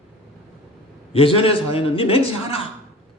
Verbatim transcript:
예전의 사회는 네 맹세하나?